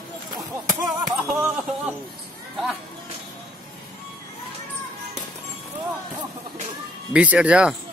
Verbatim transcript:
बीस हट जा।